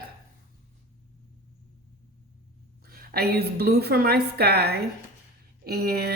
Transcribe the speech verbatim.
I use blue for my sky, and